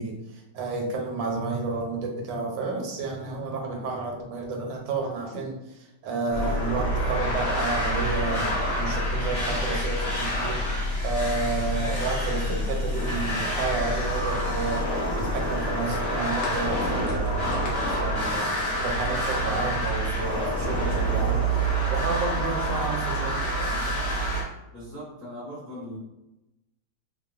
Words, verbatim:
آآ يتكلّم مع زمايله أو المدير بتاعه، فبس يعني هو الواحد بيحاول على قد ما يقدر، لإن طبعًا عارفين آآ إن وقت الطوارئ ده عملية مش هتكون زي الحاجة البسيطة بتيجي، فالواحد في في الحتّة دي بيحاول على قد ما يقدر إن هو يتحكّم في نَفْسه، يعني مثلًا لو في في حاجات بشكل عام أو في شغل بشكل عام، بيحاول برضه إن هو يشتغل على نَفْسه شوية. بالضبط، أنا برضه ال